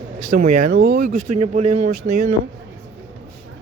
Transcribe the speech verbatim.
Gusto mo yan? Uy, gusto niya pala yung horse na yun, no?